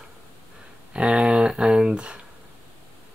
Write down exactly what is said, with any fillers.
and, and